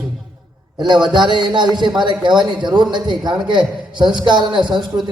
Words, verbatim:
એટલે વધારે એના વિશે મારે કહેવાની જરૂર નથી, કારણ કે સંસ્કાર અને સંસ્કૃતિ